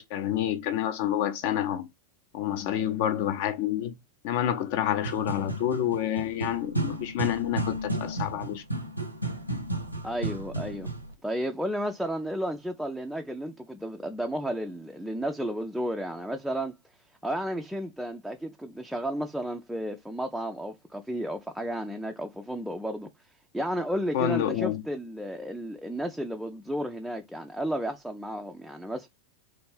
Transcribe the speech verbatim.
يعني كان هي أصلا بقعد سنة و- ومصاريف برضه وحاجات من دي. إنما أنا كنت رايح على شغل على طول، ويعني مفيش مانع إن أنا كنت أتفسح بعد الشغل. ايوه ايوه. طيب قول لي مثلا ايه الانشطه اللي هناك اللي انتوا كنتوا بتقدموها لل... للناس اللي بتزور يعني مثلا، او يعني مش انت انت اكيد كنت شغال مثلا في في مطعم او في كافيه او في حاجه يعني هناك او في فندق برضه. يعني قول لي كده انت فندق. شفت ال... ال... الناس اللي بتزور هناك يعني ايه اللي بيحصل معاهم يعني مثلا.